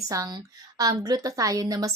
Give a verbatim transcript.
isang um, glutathione na mas